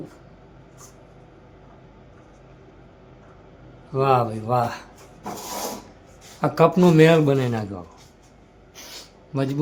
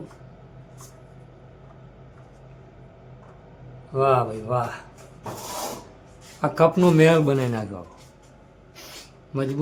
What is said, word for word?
વાહ ભાઈ વાહ, આ કપનો મહેલ બનાવી નાખ્યો મજબૂત.